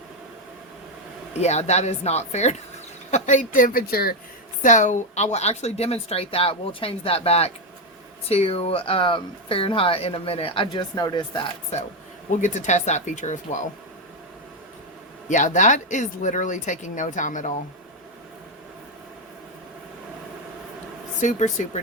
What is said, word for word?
Yeah, that is not Fahrenheit temperature. So I will actually demonstrate that. We'll change that back to um, Fahrenheit in a minute. I just noticed that. So we'll get to test that feature as well. Yeah, that is literally taking no time at all. Super, super